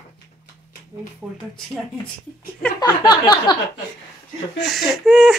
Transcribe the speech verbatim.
এই ফটো ছিয়াইছি